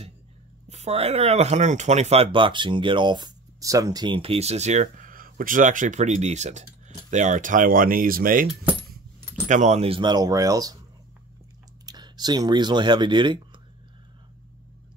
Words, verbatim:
For right around one hundred twenty-five bucks, you can get all seventeen pieces here, which is actually pretty decent. They are Taiwanese made, come on these metal rails. Seem reasonably heavy duty.